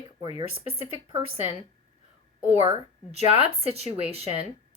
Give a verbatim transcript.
or your specific person or job situation